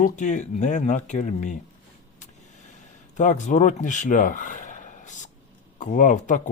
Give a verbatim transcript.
Руки не на кермі. Так, зворотній шлях склав таку.